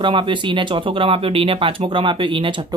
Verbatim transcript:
ક્રમ આપ્યો, સી ને ચોથો ક્રમ આપ્યો, ડી ને પાંચમો ક્રમ આપ્યો, ઈ ને છઠ્ઠો